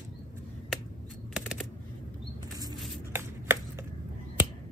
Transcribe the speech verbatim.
(no speech)